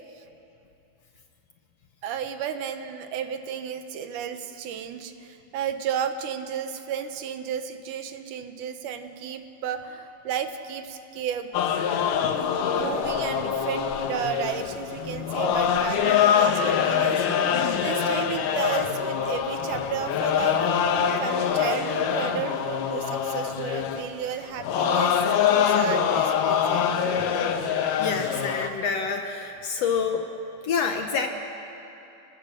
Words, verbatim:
Uh, even when everything is else change, uh, job changes, friends changes, situation changes, and keep uh, life keeps ca- go- moving and different uh, directions we can say, but one remains continuous. They stay with us with every chapter of our life, from childhood to adulthood to successful failure, happiness to sadness we can say. Yes, and uh, so yeah, exactly.